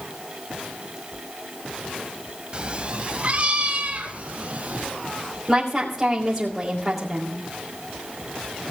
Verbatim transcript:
Mike sat staring miserably in front of him.